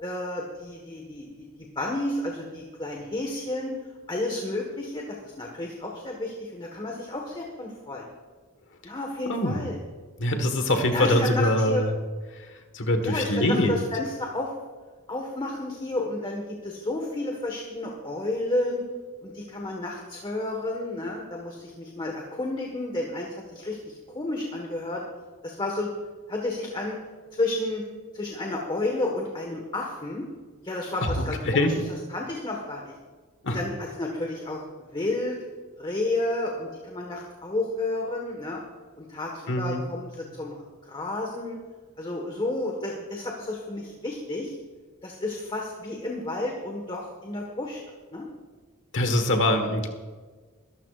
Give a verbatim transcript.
Äh, die die die die die Bunnies, also die kleinen Häschen, alles Mögliche, das ist natürlich auch sehr wichtig und da kann man sich auch sehr dran freuen. Ja, auf jeden Oh. Fall. Ja, das ist auf jeden Ja, Fall ich dann kann das hier sogar sogar ja, ich könnte noch das durchlebt. Fenster auf aufmachen hier und dann gibt es so viele verschiedene Eulen und die kann man nachts hören, ne? Da musste ich mich mal erkundigen, denn eins hat sich richtig komisch angehört. Das war so hörte sich an zwischen zwischen einer Eule und einem Affen. Ja, das war was ganz Komisches, Okay. das kannte ich noch gar nicht. Und dann hat's natürlich auch Wild, Rehe und die kann man nachts auch hören, ne? Und tagsüber Mhm. kommen sie zum Grasen. Also, so de deshalb ist das für mich wichtig. Das ist fast wie im Wald und doch in der Großstadt, ne? Das ist aber